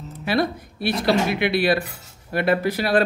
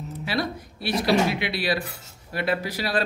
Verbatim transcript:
है ना, each completed year. अगर डेप्रिसिएशन अगर